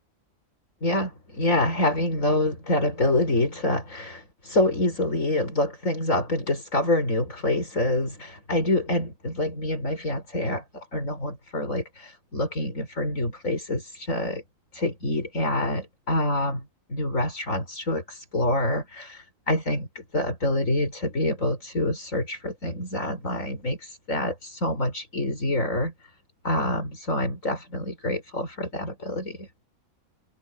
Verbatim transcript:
Yeah, yeah, having those that ability to so easily look things up and discover new places. I do, and like me and my fiance are, are known for like looking for new places to to eat at, um, new restaurants to explore. I think the ability to be able to search for things online makes that so much easier. Um, so I'm definitely grateful for that ability.